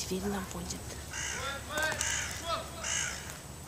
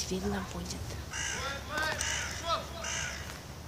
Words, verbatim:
видно будет.